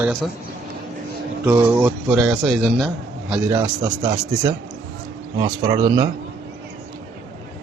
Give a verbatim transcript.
গেছে, একটু ওত পড়ে গেছে, এই জন্য হাজিরা আস্তে আস্তে আসতেছে নামাজ পড়ার জন্য।